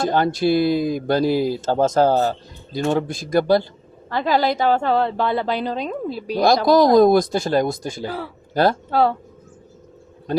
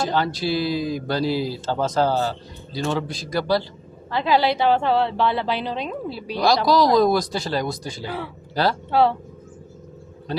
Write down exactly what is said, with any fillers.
አንቺ በኔ ጠባሳ ሊኖርብሽ ይገባል አካላይ ጠባሳ ባለ ባይኖርኝም ልቤ እኮ ውስጥሽ ላይ ውስጥሽ ላይ እ አዎ